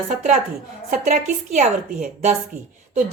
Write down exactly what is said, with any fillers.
सत्रह थी, सत्रह किसकी आवृत्ति है? दस की। तो